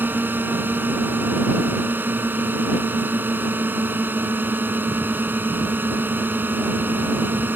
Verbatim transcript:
(no speech)